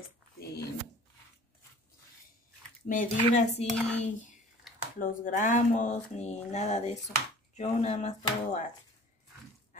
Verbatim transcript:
este, medir así los gramos ni nada de eso. Yo nada más todo a,